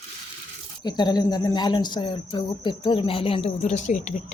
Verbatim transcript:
ಈ ಥರ ಅಲ್ಲಿಂದ ಮೇಲೆ ಒಂದು ಸ್ವಲ್ಪ ಉಪ್ಪಿಟ್ಟು ಅದ್ರ ಮೇಲೆ ಒಂದು ಉದುರಿಸಿ ಇಟ್ಬಿಟ್ಟು